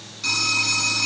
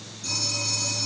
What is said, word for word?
(no speech)